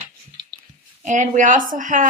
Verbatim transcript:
And we also have